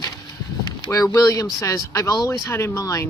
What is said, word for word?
where William says, I've always had in mind